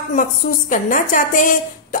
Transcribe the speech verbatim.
महसूस करना चाहते हैं तो